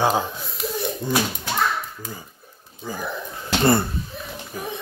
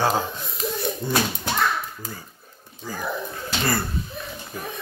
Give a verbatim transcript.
Ah.